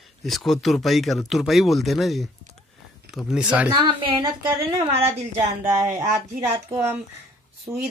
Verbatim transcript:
इसको तुरपाई कर तुरपाई बोलते हैं ना जी। तो अपनी साड़ी हम मेहनत कर रहे हैं ना, हमारा दिल जान रहा है। आधी रात को हम सुई